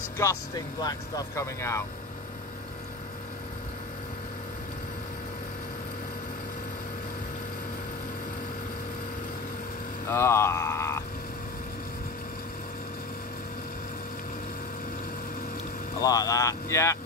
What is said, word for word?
Disgusting black stuff coming out. Ah. I like that, yeah.